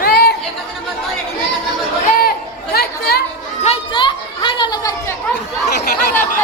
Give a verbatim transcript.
खायचं खायचं खायचं खायचं